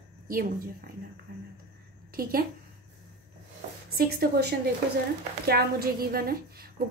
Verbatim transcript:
ये मुझे find out करना था, ठीक है। सिक्स्थ क्वेश्चन देखो ज़रा क्या मुझे गिवन है। वो